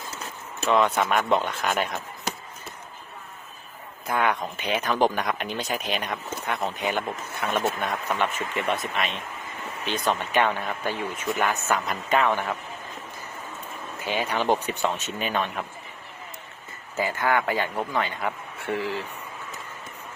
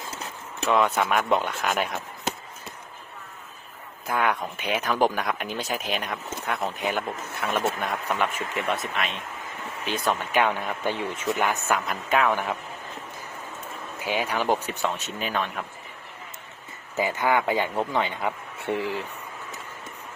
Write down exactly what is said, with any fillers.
ก็สามารถบอกราคาได้ครับถ้าของแท้ทั้งระบบนะครับอันนี้ไม่ใช่แท้นะครับถ้าของแท้ระบบทางระบบนะครับสำหรับชุดเวฟร้อยสิบไอปีสองพันเก้านะครับจะอยู่ชุดละ สามพันเก้าร้อย นะครับแท้ทั้งระบบสิบสองชิ้นแน่นอนครับแต่ถ้าประหยัดงบหน่อยนะครับคือ